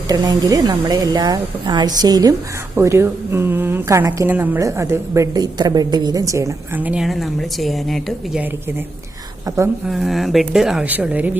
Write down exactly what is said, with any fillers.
കിട്ടണമെങ്കിൽ നമ്മൾ എല്ലാ ആഴ്ചയിലും ഒരു കണക്കിന് നമ്മൾ അത് ബെഡ് ഇത്ര ബെഡ് വീതം ചെയ്യണം. അങ്ങനെയാണ് നമ്മൾ ചെയ്യാനായിട്ട് വിചാരിക്കുന്നത്. അപ്പം ബെഡ് ആവശ്യമുള്ളവർ